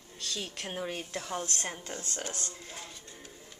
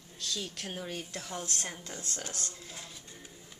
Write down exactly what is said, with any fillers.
he can read the whole sentences.